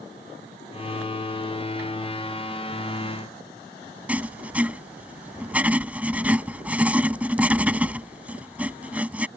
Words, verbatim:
(no speech)